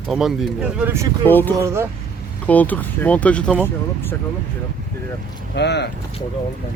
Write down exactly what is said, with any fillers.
Aman diyeyim ya. Böyle bir şey kuruyoruz bu arada. Koltuk şey, montajı tamam. Bir şey alalım, bir şey alalım, bir şey alalım. Ha. O da olmadı.